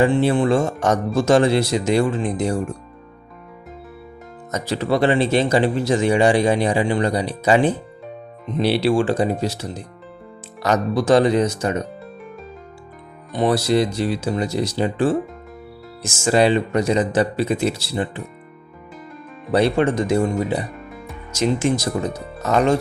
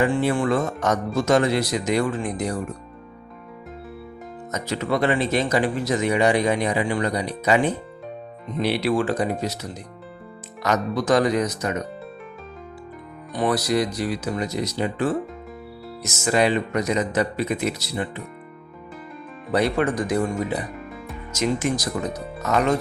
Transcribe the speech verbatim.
అరణ్యములో అద్భుతాలు చేసే దేవుడు నీ దేవుడు. ఆ చుట్టుపక్కల నీకేం కనిపించదు, ఎడారి కానీ అరణ్యంలో కానీ, కానీ నీటి ఊట కనిపిస్తుంది. అద్భుతాలు చేస్తాడు. మోషే జీవితంలో చేసినట్టు, ఇశ్రాయేలు ప్రజల దప్పిక తీర్చినట్టు. భయపడద్దు దేవుని బిడ్డ, చింతించకూడదు, ఆలోచన